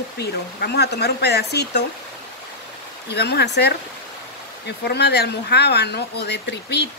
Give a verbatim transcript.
suspiro. Vamos a tomar un pedacito y vamos a hacer en forma de almojábano o de tripita